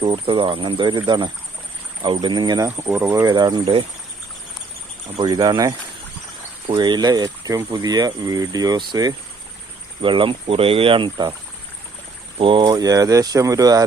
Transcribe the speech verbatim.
കൊടുത്തതോ അങ്ങനത്തെ ഒരു ഇതാണ്. അവിടെ നിന്ന് ഇങ്ങനെ ഉറവ് വരാറുണ്ട്. അപ്പോൾ ഇതാണ് പുഴയിലെ ഏറ്റവും പുതിയ വീഡിയോസ്. വെള്ളം കുറയുകയാണ് കേട്ടോ. ഇപ്പോൾ ഏകദേശം ഒരു